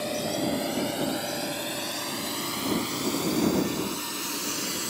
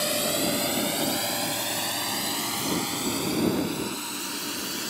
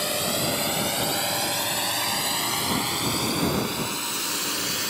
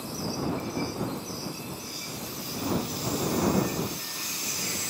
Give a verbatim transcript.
(no speech)